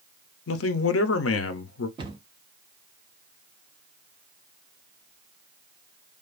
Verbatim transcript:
Nothing whatever, ma'am.